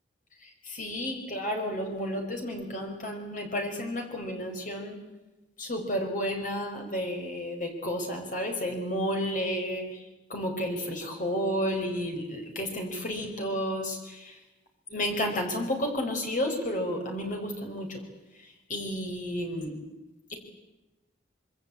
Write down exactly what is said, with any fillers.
Sí, claro, los molotes me encantan. Me parecen una combinación súper buena de, de cosas, ¿sabes? El mole, como que el frijol y que estén fritos. Me encantan. Son poco conocidos, pero a mí me gustan mucho. Y